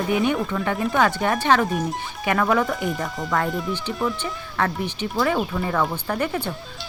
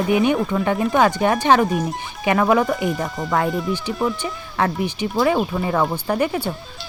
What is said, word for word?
দিয়ে নিই। উঠোনটা কিন্তু আজকে আর ঝাড়ু দিইনি, কেন বলো তো, এই দেখো বাইরে বৃষ্টি পড়ছে, আর বৃষ্টি পড়ে উঠোনের অবস্থা দেখেছো,